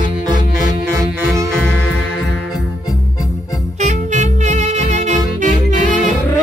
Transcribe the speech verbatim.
(no speech)